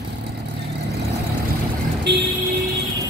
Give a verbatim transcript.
Beep.